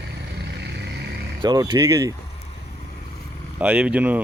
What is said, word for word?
ਚਲੋ ਠੀਕ ਹੈ ਜੀ, ਆਜੇ ਵੀ ਜਿਹਨੂੰ